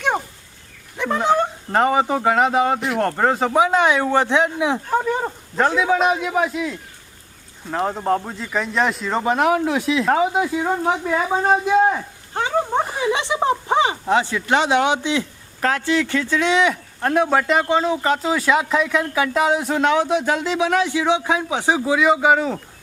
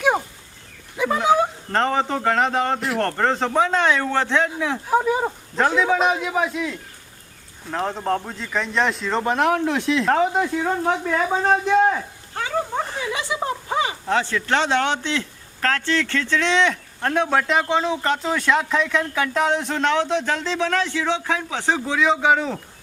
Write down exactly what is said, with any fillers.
કયો લે બનાવો નાવ તો ઘણા દાવાથી હોભર્યો છે બના એવું છે જ ને જલ્દી બનાવજે પાછી નાવ તો બાબુજી કઈ જાય શીરો બનાવો ને ડોશી નાવ તો શીરો મગ બે બનાવજે હારું મગ મેલે છે બાપા હા કેટલા દાવાથી કાચી ખીચડી અને બટાકાનું કાચું શાક ખાઈ ખાઈને કંટાળું છું નાવ તો જલ્દી બનાવ શીરો ખાઈને પછી ગોળીઓ કરું